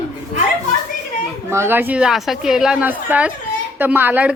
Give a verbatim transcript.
मगाशी असं केला नसतास तर मालाड